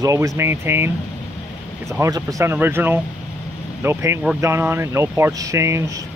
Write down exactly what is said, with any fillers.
always maintained. It's one hundred percent original. No paint work done on it, no parts changed.